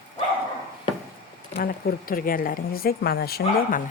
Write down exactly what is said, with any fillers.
Mana ko'rib turganlaringizdek mana shunday mana